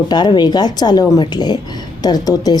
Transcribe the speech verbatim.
motor वेगात चालव म्हटले तर तो ते